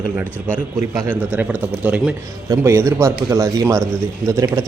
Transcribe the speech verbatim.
நடிச்சிருப்பார். குறிப்பாக இந்த திரைப்படத்தை பொறுத்த வரைக்குமே ரொம்ப எதிர்பார்ப்புகள் அதிகமாக இருந்தது. இந்த திரைப்படத்தை